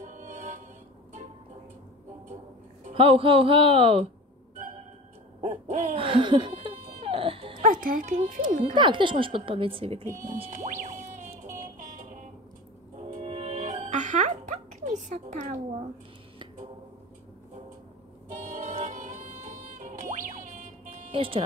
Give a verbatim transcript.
Ho, ho, ho! O, to jak pingwinka. Tak, też możesz podpowiedź sobie kliknąć. Aha, tak mi satało. Jeszcze raz.